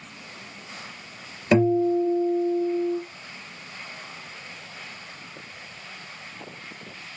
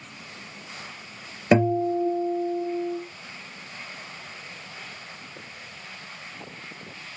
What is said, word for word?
(no speech)